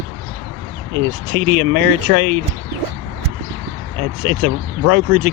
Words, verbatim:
is T D Ameritrade. It's, it's a brokerage